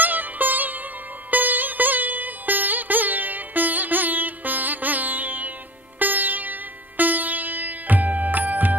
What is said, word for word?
(no speech)